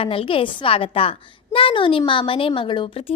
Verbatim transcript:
ಚಾನಲ್ಗೆ ಸ್ವಾಗತ. ನಾನು ನಿಮ್ಮ ಮನೆ ಮಗಳು ಪ್ರತಿ